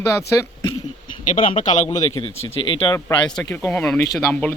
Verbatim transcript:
আছে। এবার আমরা কালারগুলো দেখে দিচ্ছি যে এটার প্রাইসটা কীরকম হবে, আমরা নিশ্চয়ই দাম বলে